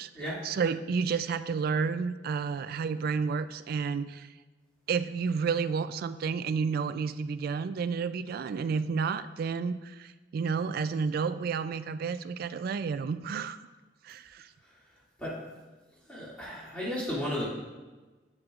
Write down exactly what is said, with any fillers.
Yeah. So you just have to learn uh, how your brain works, and if you really want something and you know it needs to be done, then it'll be done. And if not, then, you know, as an adult, we all make our beds, we got to lay in them. But uh, I guess the one of the